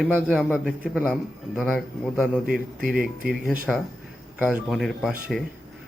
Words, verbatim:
এই মাঝে আমরা দেখতে পেলাম ধরা গোদা নদীর তীরে তীর ঘেঁষা কাশবনের পাশে